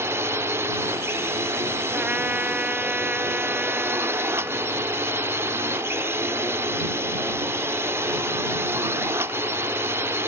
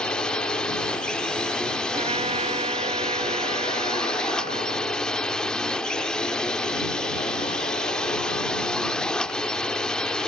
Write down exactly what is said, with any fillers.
(no speech)